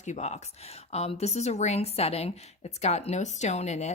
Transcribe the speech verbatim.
box. Um, this is a ring setting. It's got no stone in it.